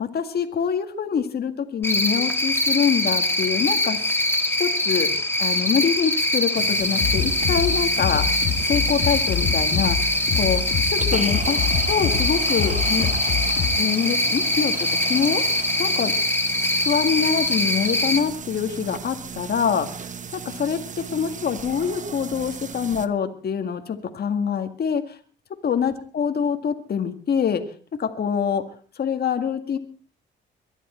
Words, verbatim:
私こういう風にする時に寝落ちするんだっていう、なんか一つあの無理に作ることじゃなくて、一回なんか成功体験みたいな、こうちょっとね、あ、今日すごくね、眠れん今日っていうか昨日なんか不安にならずに寝れたなっていう日があったら、なんかそれってその日はどういう行動をしてたんだろうっていうのをちょっと考えて、ちょっと同じ行動をとってみて、なんかこう、それがルーティン